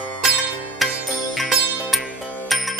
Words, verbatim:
(no speech)